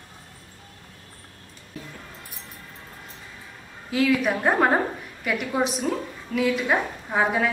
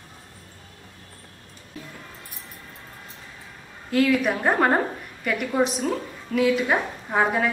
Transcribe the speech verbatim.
ఈ విధంగా మనం పెట్టికోట్స్ని నీట్గా ఆర్గనైజ్